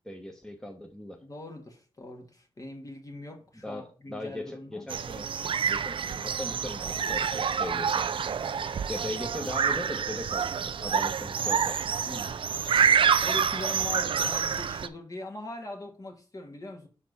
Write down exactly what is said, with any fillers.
B G S'yi kaldırdılar. Doğrudur, doğrudur. Benim bilgim yok. Şu daha daha geçen geçen sene hatta bu sene B G S devam ediyor da şeyde kaldı. Adalet Konseyi'nde. Öyle plan var olur diye ama hala da okumak istiyorum, biliyor musun?